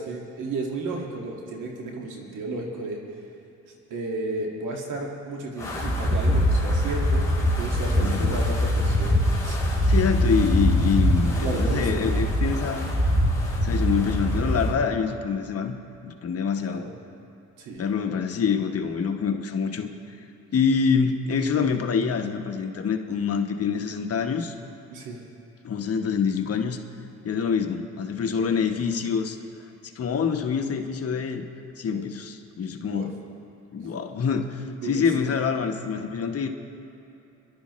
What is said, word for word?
Y es muy lógico, ¿no? Tiene, tiene como sentido lógico de eh, voy a estar mucho tiempo sin pagar lo que estoy haciendo, entonces voy a tener una otra persona. Sí, exacto, y, y, y claro, no sé, él, él tiene esa, esa visión muy impresionante, pero la verdad a mí me sorprende ese man, me sorprende demasiado. Sí. Verlo me parece así, digo, digo, muy loco, me gusta mucho. Y he visto también por ahí, a veces me aparece en internet, un man que tiene sesenta años, sí. Como sesenta, sesenta y cinco años, y hace lo mismo, hace free solo en edificios, así como, oh, me subí a este edificio de cien pisos, y yo soy como, wow, sí, sí, me gusta verlo, es impresionante.